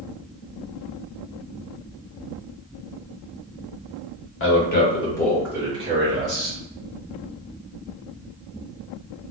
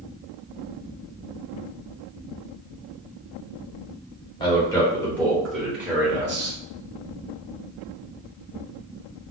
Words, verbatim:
I looked up at the bulk that had carried us.